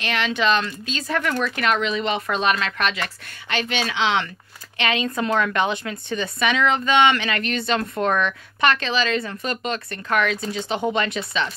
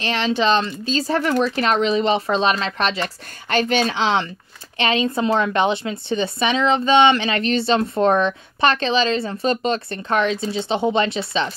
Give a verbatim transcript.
And um, these have been working out really well for a lot of my projects. I've been um, adding some more embellishments to the center of them, and I've used them for pocket letters and flip books and cards and just a whole bunch of stuff.